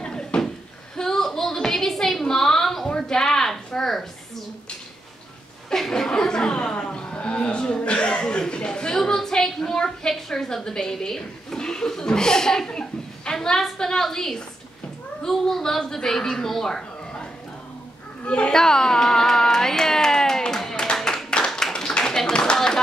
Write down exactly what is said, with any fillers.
Who will the baby say, mom or dad first? Who will take more pictures of the baby? And last but not least, who will love the baby more? Yay! Aww, yay! Okay, that's all I got.